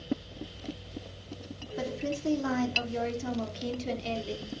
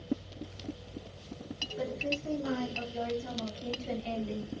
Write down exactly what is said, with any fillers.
For the princely line of Yoritomo came to an ending.